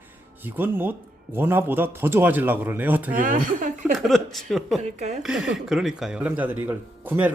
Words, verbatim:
이건 뭐 원화보다 더 좋아지려고 그러네요. 어떻게 보면. 아, 그렇죠. 그럴까요? 그러니까요. 관람자들이 이걸 구매를